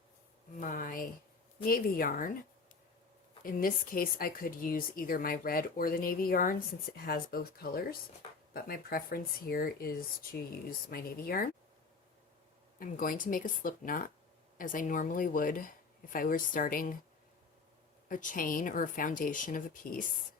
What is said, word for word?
my navy yarn. In this case, I could use either my red or the navy yarn since it has both colors, but my preference here is to use my navy yarn. I'm going to make a slip knot as I normally would if I were starting a chain or a foundation of a piece.